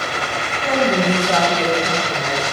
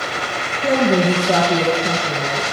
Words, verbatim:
Quando gli stati